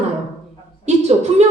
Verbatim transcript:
이쪽 분명